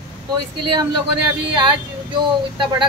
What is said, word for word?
तो इसके लिए हम लोगों ने अभी आज जो इतना बड़ा